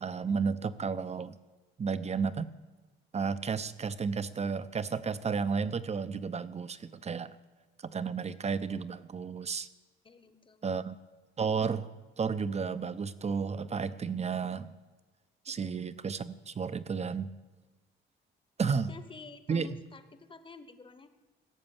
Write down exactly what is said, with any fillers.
uh, menutup kalau bagian apa uh, cast casting caster caster caster yang lain tuh juga bagus gitu, kayak Captain America itu juga bagus. Uh, Thor Thor juga bagus tuh apa aktingnya si Chris Hemsworth itu kan. Terusnya si Tony Stark itu katanya backgroundnya